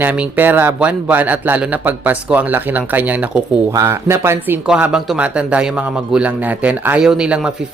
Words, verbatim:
naming pera buwan-buwan at lalo na pag Pasko ang laki ng kanyang nakukuha. Napansin ko habang tumatanda yung mga magulang natin, ayaw nilang ma-feel